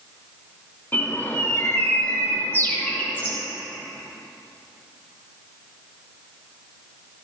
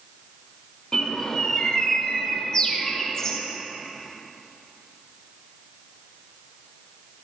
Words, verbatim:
(no speech)